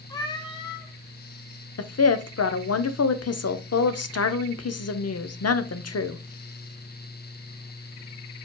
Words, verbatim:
A fifth brought a wonderful epistle full of startling pieces of news, none of them true.